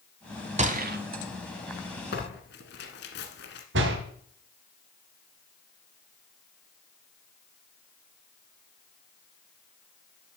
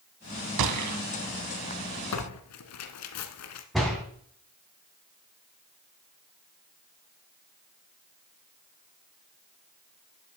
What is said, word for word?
(no speech)